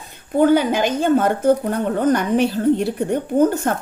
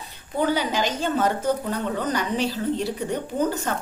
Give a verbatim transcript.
பூண்டில் நிறைய மருத்துவ குணங்களும் நன்மைகளும் இருக்குது. பூண்டு சாப்பிட்டு